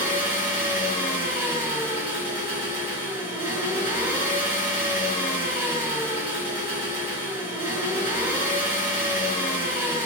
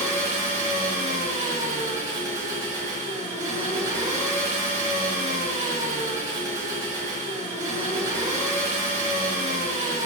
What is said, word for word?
(no speech)